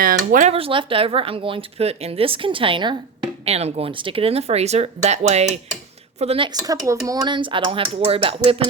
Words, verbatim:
And whatever's left over, I'm going to put in this container, and I'm going to stick it in the freezer. That way, for the next couple of mornings, I don't have to worry about whipping